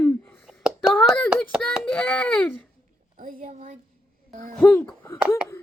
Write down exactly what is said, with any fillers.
Daha da güçlendir. O zaman Honk.